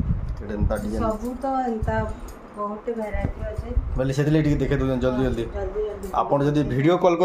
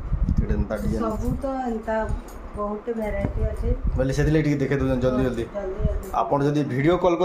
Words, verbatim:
एडंता design सब तो एंता बहुत वैरायटी अछि बोले सेतले देखे दो जल्दी जल्दी जल्दी आपण जदी वीडियो कॉल